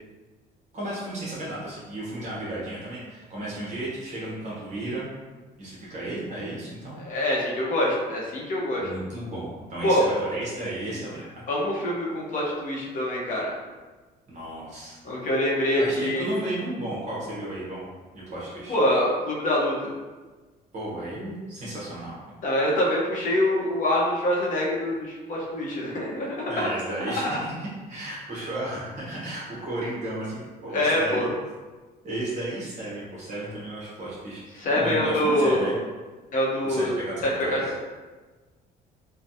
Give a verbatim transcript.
Começa como sem saber nada, assim. E o filme tem uma viradinha também. Começa de um jeito, chega no canto vira, e você fica aí, é isso então? É assim que eu gosto, é assim que eu gosto. Muito bom. Então esse, Pô, esse daí, esse é o legal. amo filme com plot twist também, cara. Nossa. O que eu lembrei Acho que eu não aqui. veio um bom. Qual que você viu aí, bom? De plot twist? Pô, Clube da Luta. Pô, aí, sensacional. Tá, eu também puxei o, o Arnold Schwarzenegger dos plot twist, né? É, esse daí. Puxou a- o Coringão, assim. Pô, esse É, daí. pô. Esse daí serve, pô. Serve também, eu acho plot twist. Também Seven é o gosto muito de série. do. É o Não sei de do pegar essa Sete Pecados.